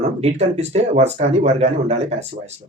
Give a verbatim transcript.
Neat కనిపిస్తే verse కానీ వర్ కానీ ఉండాలి ప్యాసివ్ వాయిస్ లో.